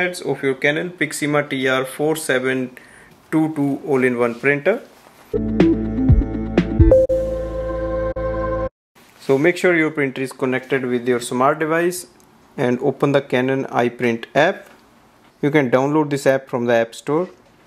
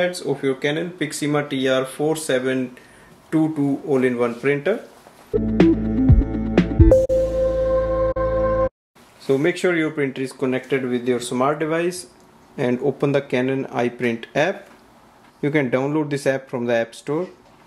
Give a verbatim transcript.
of your Canon Pixma T R four seven two two all-in-one printer. So make sure your printer is connected with your smart device and open the Canon iPrint app. You can download this app from the App Store.